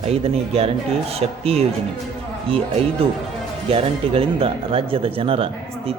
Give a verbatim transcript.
ಐದನೇ ಗ್ಯಾರಂಟಿ ಶಕ್ತಿ ಯೋಜನೆ. ಈ ಐದು ಗ್ಯಾರಂಟಿಗಳಿಂದ ರಾಜ್ಯದ ಜನರ ಸ್ಥಿತಿ